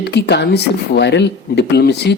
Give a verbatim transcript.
की कहानी सिर्फ वायरल डिप्लोमेसी